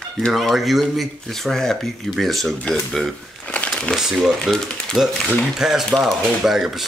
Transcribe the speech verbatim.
You gonna argue with me? Just for happy? You're being so good, Boo. Let's see what Boo. Look, Boo, you passed by a whole bag of